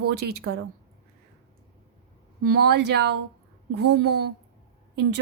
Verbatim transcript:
वो चीज़ करो। मॉल जाओ, घूमो, इंजॉय